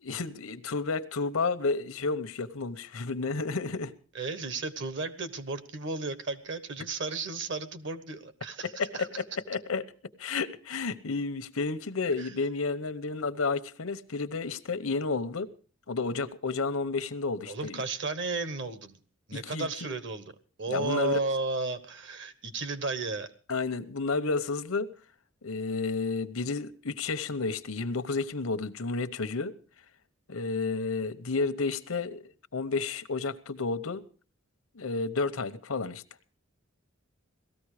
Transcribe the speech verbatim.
Tuğberk, Tuğba ve şey olmuş, yakın olmuş birbirine. E işte Tuğberk de Tuborg gibi oluyor kanka. Çocuk sarışın sarı Tuborg diyor. İyiymiş. Benimki de, benim yeğenlerim birinin adı Akif Enes, biri de işte yeni oldu. O da Ocak Ocağın on beşinde oldu Oğlum işte. kaç tane yayının oldu? Ne İki kadar iki. sürede oldu? Ya bunlar biraz, Oo, ikili dayı. aynen bunlar biraz hızlı. Ee, biri üç yaşında, işte yirmi dokuz Ekim doğdu, Cumhuriyet çocuğu. Ee, diğeri de işte on beş Ocak'ta doğdu. Ee, dört aylık falan işte.